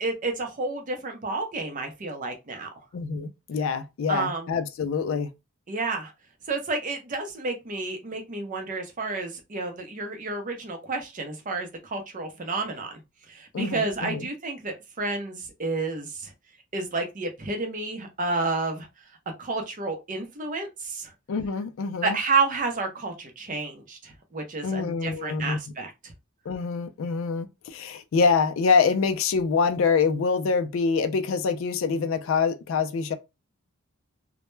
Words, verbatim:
it it's a whole different ball game, I feel like now. Mhm. Yeah, yeah, Um absolutely. Yeah. So it's like it does make me make me wonder as far as, you know, the your your original question as far as the cultural phenomenon, Mhm, because I mhm. do think that Friends is is like the epitome of a cultural influence, Mhm, but mhm. how has our culture changed, which is a different Mm. aspect. Mhm, mhm. Yeah, yeah, it makes you wonder, eh, will there be because like you said, even the Co Cosby Show